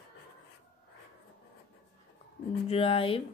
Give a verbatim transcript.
drive